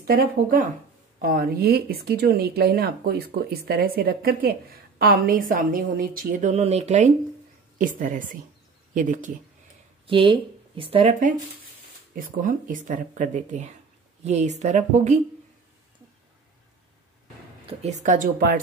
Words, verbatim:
इस तरफ होगा और ये इसकी जो नेक लाइन है आपको इसको इस तरह से रख करके आमने सामने होनी चाहिए दोनों नेक लाइन, इस तरह से। ये देखिए ये इस तरफ है, इसको हम इस तरफ कर देते हैं, ये इस तरफ होगी। तो इसका जो पार्ट